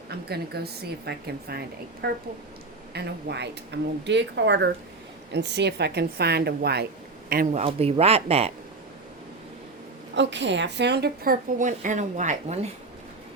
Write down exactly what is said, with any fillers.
I'm going to go see if I can find a purple and a white. I'm going to dig harder and see if I can find a white. And I'll be right back. Okay, I found a purple one and a white one.